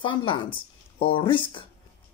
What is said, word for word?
farmlands or risk